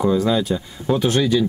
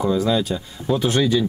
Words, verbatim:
такое, знаете, вот уже и день